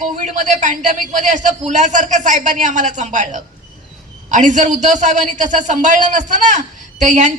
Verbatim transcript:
Covid मध्ये pandemic मध्ये असं पुलासारखं साहेबांनी आम्हाला सांभाळलं. आणि जर उद्धव साहेबांनी तसं सांभाळलं नसतं ना तर